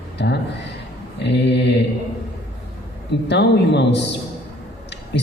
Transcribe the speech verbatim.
tá? É, então, irmãos,